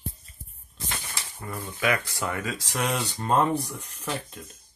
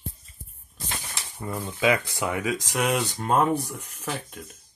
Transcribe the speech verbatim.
And on the back side it says models affected.